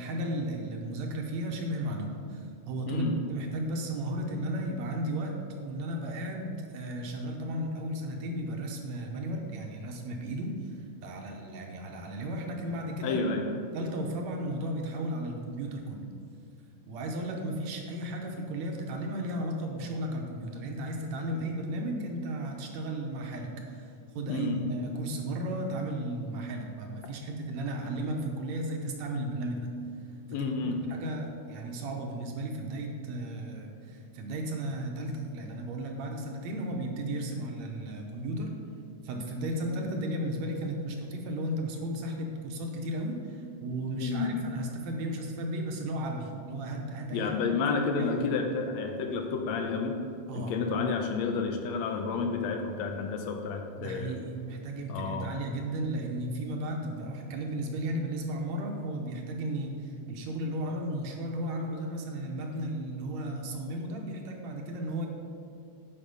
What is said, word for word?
الحاجه اللي المذاكره فيها شبه معدومه. هو طول مم. محتاج بس مهاره ان انا يبقى عندي وقت وان انا ابقى قاعد آه، شغال. طبعا اول سنتين بيبقى الرسم مانيوال، يعني رسم بايده على ال- يعني على على لوح، لكن بعد كده ايوه ايوه ثالثه وفي رابعه الموضوع بيتحول على الكمبيوتر كله. وعايز اقول لك مفيش اي حاجه في الكليه بتتعلمها ليها علاقه بشغلك على الكمبيوتر. انت عايز تتعلم اي برنامج انت هتشتغل مع حالك، خد اي مم. كورس بره اتعامل مع حالك. ما- مفيش حته ان انا اعلمك في الكليه ازاي تستعمل البرنامج ده. فدي مم. حاجه يعني صعبه بالنسبه لي في بدايه آه، في بدايه سنه ثالثه، لان انا بقول لك بعد سنتين هو بيبتدي يرسم على الكمبيوتر. ففي بدايه سنه ثالثه الدنيا بالنسبه لي كانت مش لطيفه، اللي هو انت مسحوب سحله كورسات كتير قوي ومش عارف انا هستفاد بيه مش هستفاد بيه، بس اللي هو عبي اللي هو هات هات اي يعني بمعنى كده انه اكيد هيحتاج هيحتاج لابتوب عالي قوي، امكانياته اه عاليه عشان يقدر يشتغل على البرامج بتاعتكم بتاعت هندسه وبتاعت ده حقيقي محتاج امكانيات عاليه اه جدا، لان فيما بعد بقى هتكلم بالنسبه لي يعني بالنسبه لعماره هو بيحتاج ان الشغل اللي هو عمله المشروع اللي هو عمله ده مثلا المبنى اللي هو صممه ده بيحتاج بعد كده ان هو